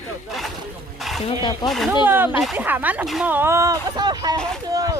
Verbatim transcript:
Chúng ta có những cái mà cái thảm án mỏ có sao hay hơn chưa?